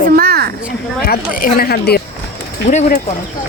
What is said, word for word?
মা হাত এখানে হাত দিও ঘুরে ঘুরে করো